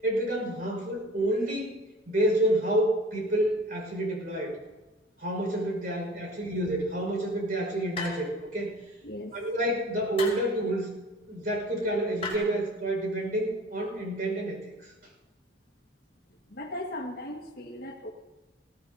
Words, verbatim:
It becomes harmful only based on how people actually deploy it, how much of it they ac- actually use it, how much of it they actually indulge it. Okay, Yes. unlike the older tools that could kind of educate or exploit depending on intent and ethics. But I sometimes feel that